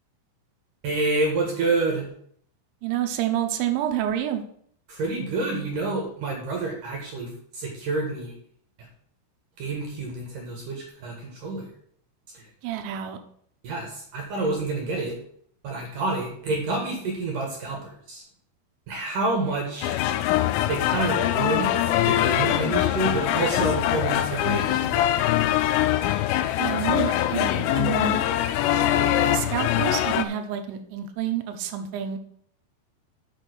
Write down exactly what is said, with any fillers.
Hey, what's good? You know, same old, same old. How are you? Pretty good. You know, my brother actually secured me a GameCube Nintendo Switch uh, controller. Get out. Yes, I thought I wasn't gonna get it, but I got it. And it got me thinking about scalpers and how much they kind of ruined the industry, but also pour The scalpers even have like an inkling of something